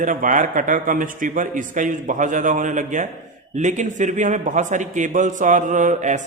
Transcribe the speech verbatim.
जरा wire cutter कम stripper, इसका use बहुत ज़्यादा होने लग गया है। लेकिन फिर भी हमें बहुत सारी केबल्स और ऐसा